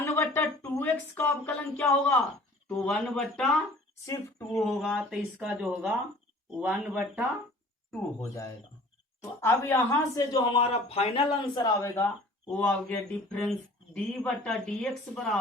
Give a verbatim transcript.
One बट्टा to x का अवकलन क्या होगा, तो वन बट्टा सिर्फ टू होगा, तो इसका जो होगा वन बट्टा टू हो जाएगा। तो अब यहां से जो हमारा फाइनल आंसर आएगा वो आ गया डिफरेंस डी बट्टा डी एक्स बराबर